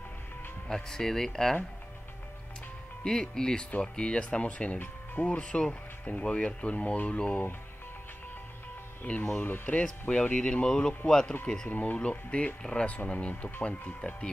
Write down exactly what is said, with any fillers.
accede a, y listo. Aquí ya estamos en el curso. Tengo abierto el módulo el módulo tres. Voy a abrir el módulo cuatro, que es el módulo de razonamiento cuantitativo.